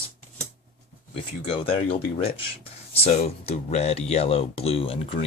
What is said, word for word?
if you go there, you'll be rich. So the red, yellow, blue, and green